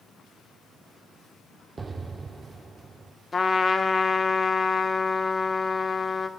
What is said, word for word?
(no speech)